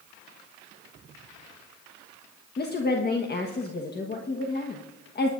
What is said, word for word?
Mister Redmayne asked his visitor what he would have. As